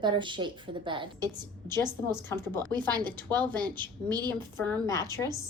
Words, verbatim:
better shape for the bed. It's just the most comfortable. We find the twelve inch medium firm mattress